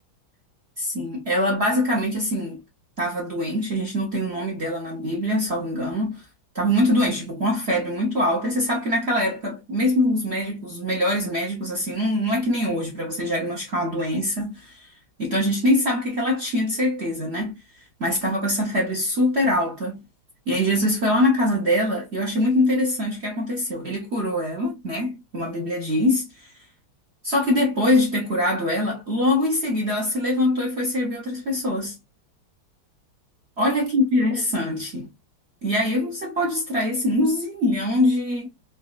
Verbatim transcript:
Sim, ela basicamente assim estava doente, a gente não tem o nome dela na Bíblia, salvo engano. Estava muito doente, tipo, com uma febre muito alta. E você sabe que naquela época, mesmo os médicos, os melhores médicos, assim, não, não é que nem hoje, para você diagnosticar uma doença. Então a gente nem sabe o que que ela tinha de certeza, né? Mas estava com essa febre super alta. E aí Jesus foi lá na casa dela e eu achei muito interessante o que aconteceu. Ele curou ela, né? Como a Bíblia diz. Só que depois de ter curado ela, logo em seguida ela se levantou e foi servir outras pessoas. Olha que interessante. E aí você pode extrair assim, um zilhão de